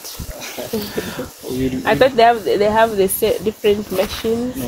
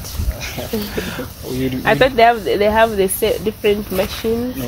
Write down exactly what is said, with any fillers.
I thought they have they have the different machines. No.